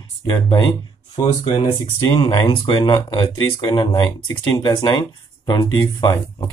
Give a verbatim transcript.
divided by four square na sixteen, nine square na uh, three square na nine, sixteen plus nine, twenty-five. Okay.